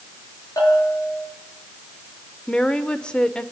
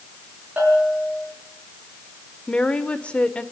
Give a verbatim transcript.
Mary would sit at